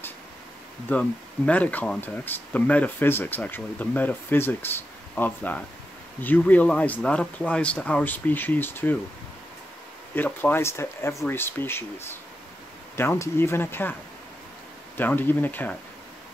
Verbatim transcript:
the meta context, the metaphysics actually, the metaphysics of that, you realize that applies to our species too. It applies to every species, down to even a cat, down to even a cat.